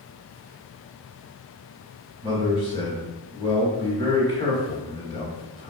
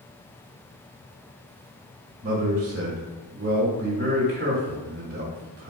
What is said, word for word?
Mother said, well, be very careful in a doubtful